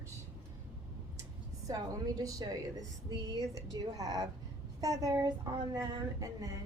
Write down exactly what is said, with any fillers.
So let me just show you. The sleeves do have feathers on them, and then